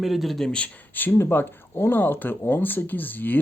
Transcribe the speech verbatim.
demiş. Şimdi bak on altı, on sekiz, yirmi